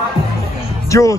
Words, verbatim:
June.